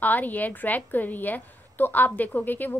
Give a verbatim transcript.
आ रही है, ड्रैग कर रही है, तो आप देखोगे कि वो